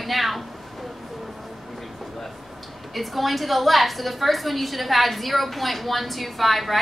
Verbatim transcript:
Now, it's going to the left. So the first one you should have had zero point one two five, right?